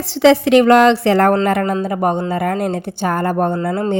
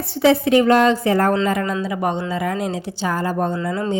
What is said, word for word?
సుతశ్రీ vlogs ఎలా ఉన్నారని అందరూ బాగున్నారా? నేనైతే చాలా బాగున్నాను.